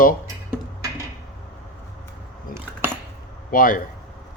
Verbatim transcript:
wire.